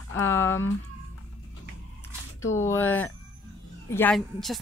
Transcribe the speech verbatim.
Um, то я, честно